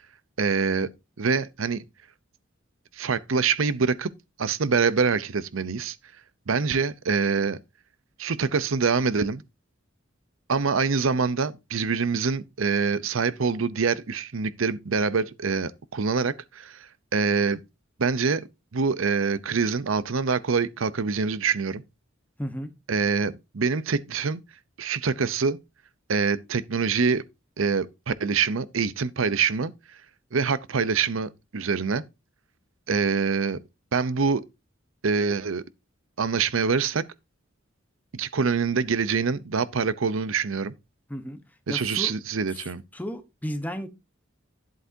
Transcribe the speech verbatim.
Ee, ve hani farklılaşmayı bırakıp aslında beraber hareket etmeliyiz. Bence e, su takasına devam edelim. Ama aynı zamanda birbirimizin e, sahip olduğu diğer üstünlükleri beraber e, kullanarak e, bence bu e, krizin altına daha kolay kalkabileceğimizi düşünüyorum. Hı hı. E, benim teklifim su takası, e, teknoloji e, paylaşımı, eğitim paylaşımı ve hak paylaşımı üzerine. E, ben bu e, anlaşmaya varırsak iki koloninin de geleceğinin daha parlak olduğunu düşünüyorum. Hı hı. Ve Ya sözü su size iletiyorum. su bizden